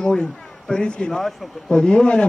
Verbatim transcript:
Мой турецкий. Подъемали.